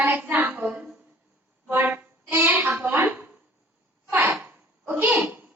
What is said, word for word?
For example, what ten upon five. Okay.